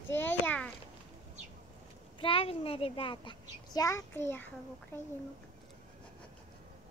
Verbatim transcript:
Где я? Правильно, ребята, я приехала в Украину.